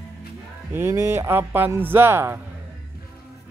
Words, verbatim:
Ini Avanza.